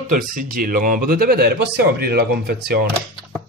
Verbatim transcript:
il sigillo, come potete vedere, possiamo aprire la confezione.